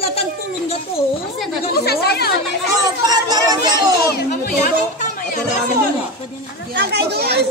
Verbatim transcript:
Datang tulong niya to. Isa sa'yo. Oh, paano yan? Tama yan. Tagay doon.